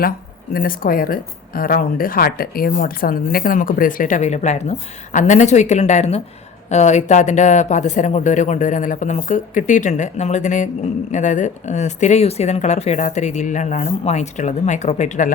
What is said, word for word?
എല്ലാം ഇതിൻ്റെ square, round, heart ഏത് മോഡൽസ് ആണ് ഇതിൻ്റെയൊക്കെ നമുക്ക് ബ്രേസ്ലെറ്റ് അവൈലബിൾ ആയിരുന്നു. അന്ന് തന്നെ ചോദിക്കലുണ്ടായിരുന്നു ഇത്ത അതിൻ്റെ പാദസരം കൊണ്ടുവരുമോ കൊണ്ടുവരുക എന്നല്ല. അപ്പോൾ നമുക്ക് കിട്ടിയിട്ടുണ്ട്. നമ്മളിതിന് അതായത് സ്ഥിരം യൂസ് ചെയ്താൽ കളർ ഫേഡാത്ത രീതിയിലുള്ളതാണ് വാങ്ങിച്ചിട്ടുള്ളത്. മൈക്രോ പ്ലേറ്റഡ് അല്ല.